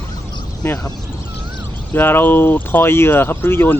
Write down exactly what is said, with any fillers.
เนี่ยครับเวลาเราทอยเหยื่อครับหรือโยน